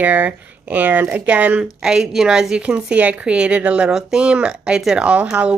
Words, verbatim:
here. And again, I, you know, as you can see, I created a little theme. I did all Halloween